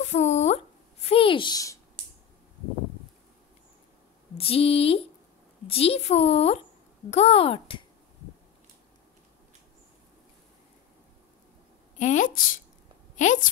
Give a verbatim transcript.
for fish. G. G for goat. H. H